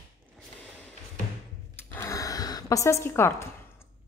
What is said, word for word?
По связке карт.